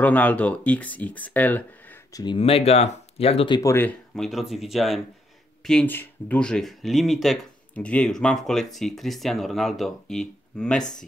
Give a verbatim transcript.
Ronaldo X X L, czyli mega. Jak do tej pory, moi drodzy, widziałem pięć dużych limitek. Dwie już mam w kolekcji, Cristiano Ronaldo i Messi.